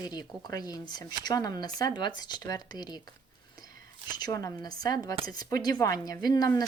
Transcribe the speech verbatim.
рік українцям. Що нам несе двадцять четвертий рік? Що нам несе двадцять? Сподівання. Він нам несе